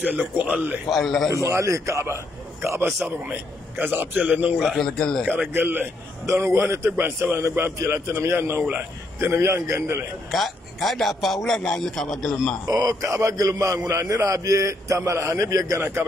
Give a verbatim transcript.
le ko alle ko alle kaaba kaaba sabme kaza piele nangula kara gelle don wona te gban sabana gban piela tenam yan nangula tenam yan gandele ka ka da paula na yi kaaba gelma o kaaba gelma nguna ne rabie tamara ne biye gana